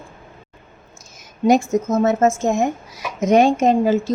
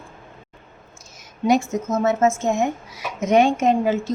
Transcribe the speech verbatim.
next देखो हमारे पास क्या है, रैंक एंड नलिटी